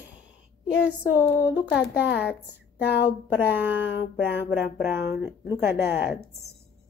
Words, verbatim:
Yeah, so look at that. That brown, brown, brown, brown. Look at that.